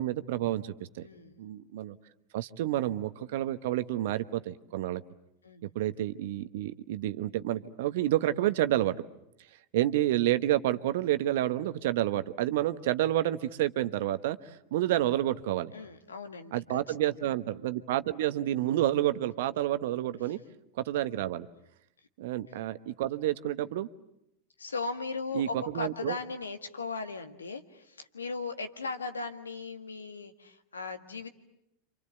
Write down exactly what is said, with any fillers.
మీద ప్రభావం చూపిస్తాయి. హ్మ్. మనం ఫస్ట్ మన ముఖ కవళ కవళికలు మారిపోతాయి కొన్నాళ్ళకి. హ్మ్. ఎప్పుడైతే ఈ ఈ ఇది ఉంటే మనకి ఓకే. ఇదొక రకమైన చెడ్డ అలవాటు. ఏంటి లేట్‌గా పడుకోవడం, లేట్‌గా లేవడం అనేది ఒక చెడ్డ అలవాటు. అది మనం చెడ్డ అలవాటని ఫిక్స్ అయిపోయిన తర్వాత ముందు దాన్ని వదలగొట్టుకోవాలి. హ్మ్. అవునండి. అది పాత అభ్యాసం ఖచ్చితంగా. అంటారు. అది పాత అభ్యాసం దీన్ని ముందు వదలగొట్టుకోవాలి. పాత అలవాటుని వదలగొట్టుకొని కొత్త దానికి రావాలి. అండ్ హ్మ్. ఆహ్, ఈ కొత్తది నేర్చుకునేటప్పుడు సో, మీరు ఈ ఒక కొత్త కొత్త దాంట్లో దాన్ని నేర్చుకోవాలి అంటే, మీరు ఎట్లాగా దాన్ని మీ ఆహ్, జీవిత